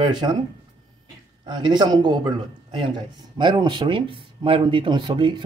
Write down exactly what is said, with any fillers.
version. Uh, ginisang munggo overload. Ayan guys. Mayroong shrimps. Mayroon ditong soy